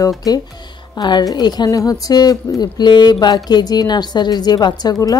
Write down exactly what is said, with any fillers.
ওকে। আর এখানে হচ্ছে প্লে বা কেজি নার্সারির যে বাচ্চাগুলো